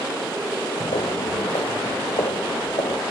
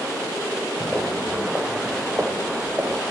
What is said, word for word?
(no speech)